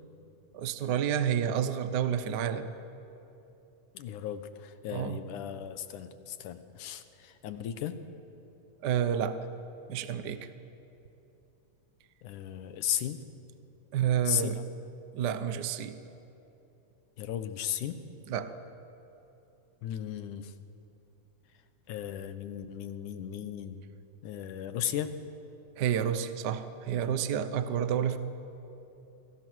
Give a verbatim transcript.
أستراليا هي أصغر دولة في العالم. يا راجل. آه، اه. يبقى استنى استنى أمريكا. آه، لا، مش أمريكا. آه، الصين. الصين. آه، لا، مش الصين. يا راجل مش الصين. لا. مم. آه، مين مين مين مين آه، روسيا. هي روسيا، صح، هي روسيا أكبر دولة في